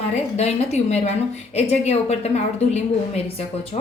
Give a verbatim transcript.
મારે દહીં નથી ઉમેરવાનું, એ જગ્યા ઉપર તમે અડધું લીંબુ ઉમેરી શકો છો।